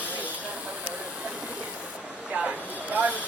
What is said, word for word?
Yeah.